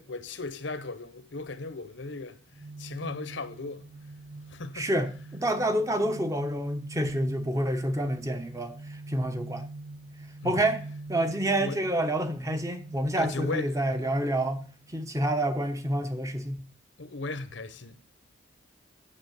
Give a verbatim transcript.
我去过其他高中，我感觉我们的这个情况都差不多。是大大多大多数高中确实就不会说专门建一个乒乓球馆。OK， 呃，今天这个聊得很开心，我们下期可以再聊一聊其他的关于乒乓球的事情。我也很开心。